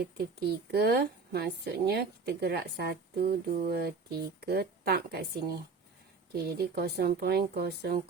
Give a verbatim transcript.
Kita tiga, maksudnya kita gerak satu, dua, tiga, tak kat sini. Okay, jadi kosong kosong